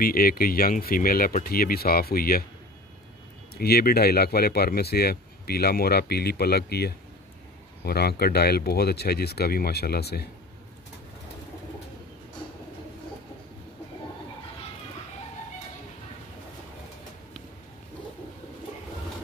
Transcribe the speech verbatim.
भी एक young female है, पट्टी अभी साफ़ हुई है। ये भी ढाई लाख वाले पर में से है, पीला मोरा पीली पलक की है और आँख का डायल बहुत अच्छा है जिसका भी माशाल्लाह से।